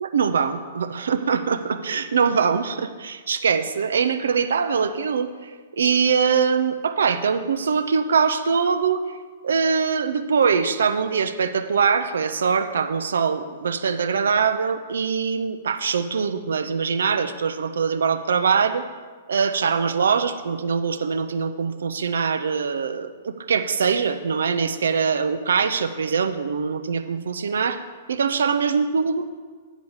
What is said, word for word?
Não vão, não vão, esquece, é inacreditável aquilo. E, hum, opá, então começou aqui o caos todo. Uh, depois estava um dia espetacular, foi a sorte, estava um sol bastante agradável e pá, fechou tudo, como deves imaginar, as pessoas foram todas embora do trabalho, uh, fecharam as lojas, porque não tinham luz, também não tinham como funcionar uh, o que quer que seja, não é? Nem sequer a- o caixa, por exemplo, não, não tinha como funcionar, então fecharam mesmo tudo.